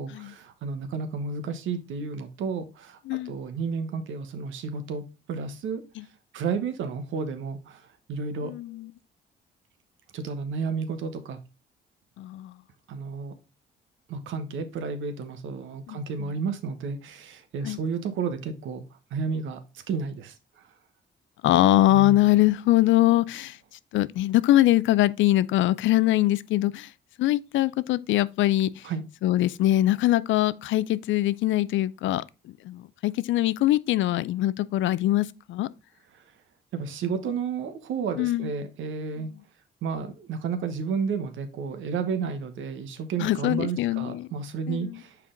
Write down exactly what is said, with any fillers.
はい。あの、なかなか難しいっていうのと、あうん。と人間関係はその仕事プラスえ、プライベートの方でもいろいうろん。ちょっとあの悩み事とか、ああ。あの、ま、関係プライベートのそのうんうん。関係もありますので、え、はい。そういうところで結構悩みが尽きないです。うああ、ん。なるほど。ちょっとね、どこまで伺っていいのかわからないんですけど、そういったことってやっぱり、はい。そうですね、なかなか解決できないというか、あの、解決の見込みっていうのは今のところありますか？やっぱ仕事の方はうん。ですね、ええ、うん。まあ、なかなか自分でもね、こう選べないので、一生懸命あ、そうです頑張るしか、よね。ま、それにうん。